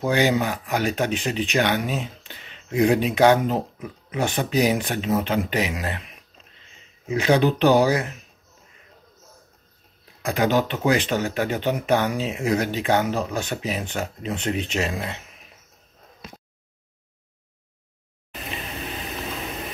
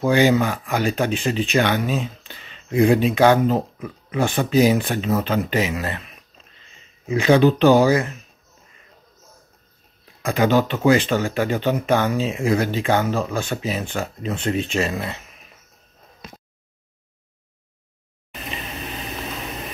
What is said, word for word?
poema all'età di sedici anni, rivendicando la sapienza di un ottantenne. Il traduttore ha tradotto questo all'età di ottanta anni, rivendicando la sapienza di un sedicenne.